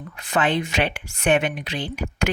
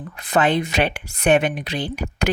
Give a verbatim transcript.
five red, seven green, three